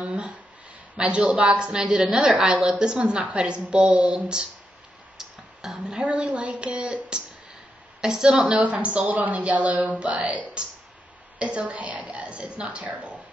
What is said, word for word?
my Jewel box, and I did another eye look. This one's not quite as bold, um, and I really like it. I still don't know if I'm sold on the yellow, but it's okay, I guess. It's not terrible.